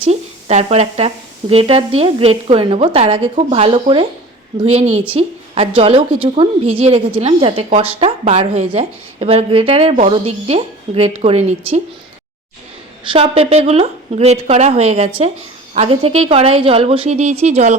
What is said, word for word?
তারপর একটা গ্রেটার দিয়ে গ্রেট করে নেব। তার আগে খুব ভালো করে ধুয়ে নিয়েছি আর জলেও কিছুক্ষণ ভিজিয়ে রেখেছিলাম যাতে কষটা বার হয়ে যায়। এবার গ্রেটারের বড় দিক দিয়ে গ্রেট করে নিচ্ছি। সব পেঁপেগুলো গ্রেট করা হয়ে গেছে। আগে থেকেই কড়াইয়ে জল বসিয়ে দিয়েছি, জল